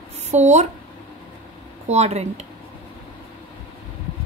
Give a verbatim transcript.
four quadrant.